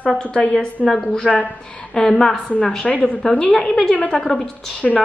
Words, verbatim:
tutaj jest na górze masy naszej do wypełnienia i będziemy tak robić trzy na